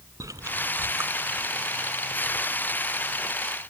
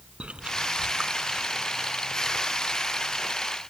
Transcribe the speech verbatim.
(no speech)